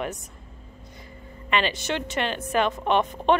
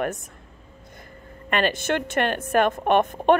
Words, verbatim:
and it should turn itself off automatically.